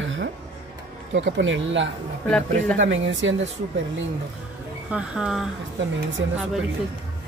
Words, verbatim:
Ajá. Tengo que poner la, la pila, la pero pila. Este también enciende súper lindo. Ajá. Este también enciende súper lindo.